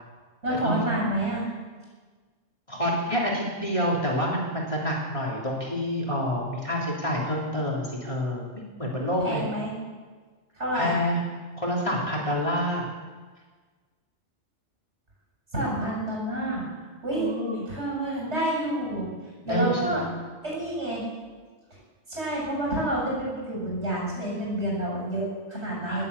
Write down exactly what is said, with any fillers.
เราถอนนานไหมอ่ะถอนแค่อาทิตย์เดียวแต่ว่ามันมันจะหนักหน่อยตรงที่เออมีค่าใช้จ่ายเพิ่มเติมอะสิเธอไม่เหมือนบนโลกเลยแพงไหมเท่าไหแพร่งคนละสามพันดอลลาร์สามพันดอลลาร์อุ้ยอืมเธอได้อยู่เดี๋ได้ยวเราก็อยู่ใช่ไหมไอ้นี่ไงใช่เพราะว่าถ้าเราได้ไปอยู่บนยานใช่ไหมเงินเดือนเราอะเยอะขนาดนั้น